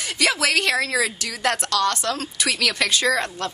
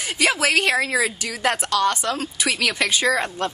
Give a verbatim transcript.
If you have wavy hair and you're a dude, that's awesome. Tweet me a picture. I'd love